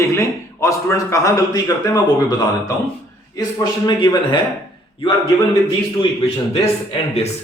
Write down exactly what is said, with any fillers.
देख लें और स्टूडेंट्स कहां गलती करते हैं मैं वो भी बता देता हूं। इस क्वेश्चन में गिवन है, you are given with these two equation, this and this.